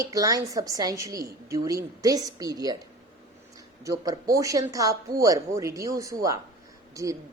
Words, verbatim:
declined substantially during this period. जो proportion था poor वो reduce हुआ